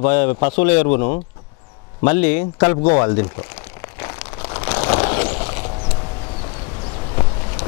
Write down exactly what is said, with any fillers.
పశువుల ఎరువును మళ్ళీ కలుపుకోవాలి దీంట్లో.